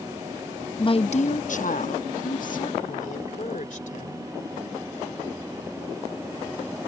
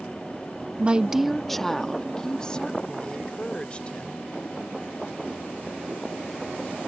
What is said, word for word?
"My dear child," he certainly encouraged him.